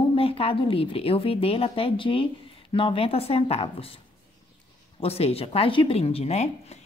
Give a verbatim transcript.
no Mercado Livre. Eu vi dele até de noventa centavos. Ou seja, quase de brinde, né?